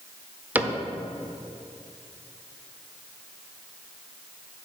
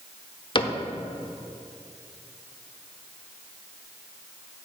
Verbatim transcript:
(no speech)